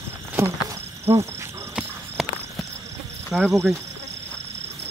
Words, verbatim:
काय बघ